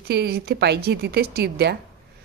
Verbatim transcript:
जिथे जिथे पाहिजे तिथेच टीप द्या.